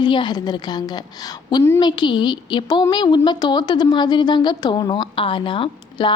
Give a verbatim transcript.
இருந்திருக்காங்க. உண்மைக்கு எப்போவுமே உண்மை தோத்தது மாதிரி தாங்க தோணும். ஆனால்